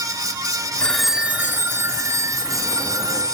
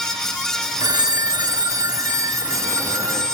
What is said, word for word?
(no speech)